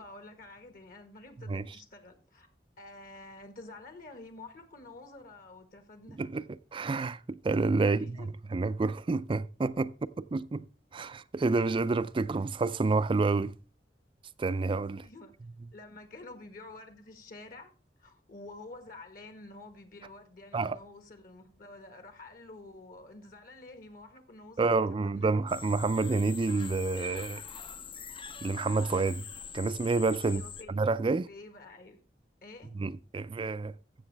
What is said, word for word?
اقول لك على حاجه تاني، انا دماغي ابتدت ماشي. تشتغل. آه، انت زعلان ليه يا هيما؟ واحنا كنا وزراء واترفدنا. لا لله. احنا كنا ايه ده؟ مش قادر افتكره بس حاسس ان هو حلو قوي. استني هقول لك. ايوه، لما كانوا بيبيعوا ورد في الشارع، وهو زعلان ان هو بيبيع ورد، يعني وان آه. هو وصل للمستوى ده، راح قال له انت زعلان ليه يا هيما؟ واحنا كنا وزراء آه، واترفدنا. ده مح- محمد هنيدي ل- لمحمد فؤاد. كان اسمه ايه بقى الفيلم؟ ايوه، في انا رايح في جاي. ايه بقى؟ ايوه. ايه؟ م- في